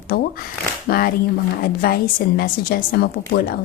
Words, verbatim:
to. Maaaring yung mga advice and messages na mapupull out